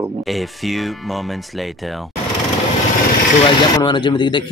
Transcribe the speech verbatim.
A few moments later. So guys, आपण जेमध्ये